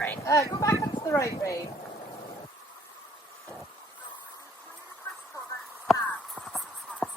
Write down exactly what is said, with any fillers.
Right. Uh, go back up to the right, Ray.